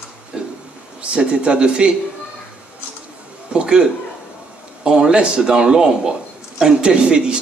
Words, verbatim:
cet état de fait pour que on laisse dans l'ombre un tel fait d'histoire.